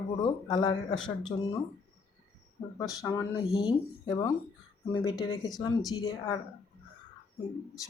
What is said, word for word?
গুঁড়ো কালার আসার জন্য, তারপর সামান্য হিং এবং আমি বেটে রেখেছিলাম জিরে আর